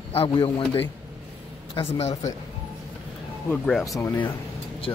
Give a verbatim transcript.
I will one day. As a matter of fact, we'll grab some of them.